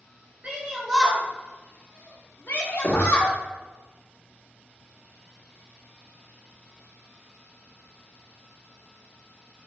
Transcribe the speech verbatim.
Leave me alone! Leave me alone!